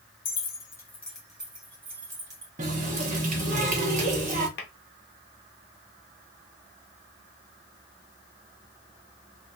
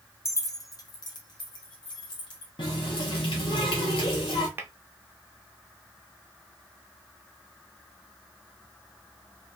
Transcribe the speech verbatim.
(no speech)